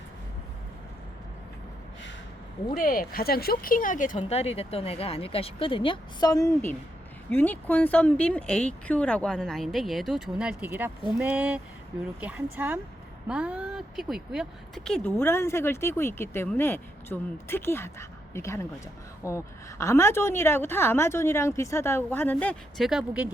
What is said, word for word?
올해 가장 쇼킹하게 전달이 됐던 애가 아닐까 싶거든요. 썬빔, 유니콘 썬빔 에이큐라고 하는 아이인데 얘도 조날틱이라 봄에 이렇게 한참 막 피고 있고요. 특히 노란색을 띠고 있기 때문에 좀 특이하다 이렇게 하는 거죠. 어, 아마존이라고 다 아마존이랑 비슷하다고 하는데 제가 보기엔